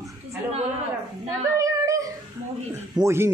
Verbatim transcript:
Mohini.